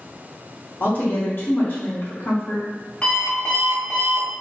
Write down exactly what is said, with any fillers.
Altogether too much note for comfort.